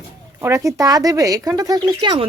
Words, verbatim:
ওরা কি তা দেবে? এখানটা থাকলে কেমন